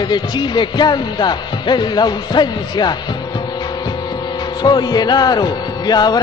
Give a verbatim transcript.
de Chile que anda en la ausencia. Soy el aro de Abraham.